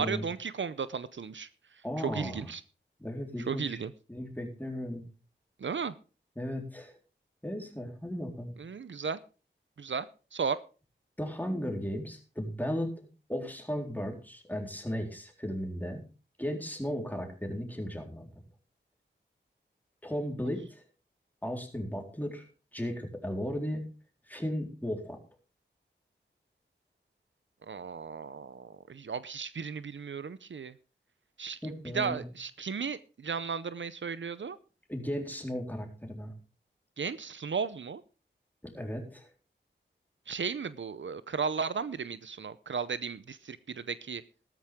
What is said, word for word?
Mario Donkey Kong'da tanıtılmış. Aa, Çok ilginç. evet Çok ilginç. ilginç. Hiç beklemiyorum. Değil mi? Evet. Neyse hadi bakalım. Hı, güzel. Güzel. Sor. The Hunger Games, The Ballad of Songbirds and Snakes filminde genç Snow karakterini kim canlandırdı? Tom Blyth, Austin Butler, Jacob Elordi, Finn Wolfhard. Aa, abi hiçbirini bilmiyorum ki. Ş- Bir daha ş- kimi canlandırmayı söylüyordu? Genç Snow karakterini. Genç Snow mu? Evet. Şey mi bu? Krallardan biri miydi Snow? Kral dediğim District birdeki